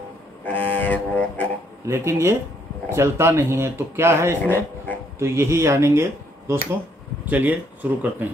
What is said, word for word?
लेकिन ये चलता नहीं है। तो क्या है इसमें, तो यही जानेंगे दोस्तों। चलिए शुरू करते हैं।